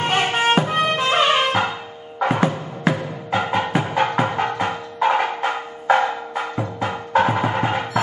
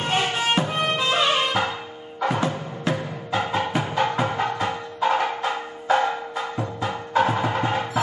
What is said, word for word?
(no speech)